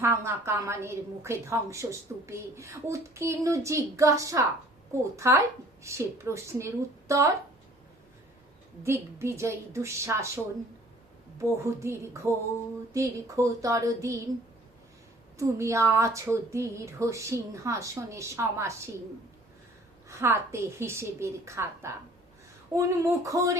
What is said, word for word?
ভাঙা কামানের মুখে ধ্বংসস্তূপে উৎকীর্ণ জিজ্ঞাসা, কোথায় সে প্রশ্নের উত্তর? দিগ্বিজয়ী দুঃশাসন, বহু দীর্ঘ দীর্ঘতর দিন, তুমি আছো দীর্ঘ সিংহাসনে সমাসীন, হাতে হিসেবের খাতা, উন্মুখ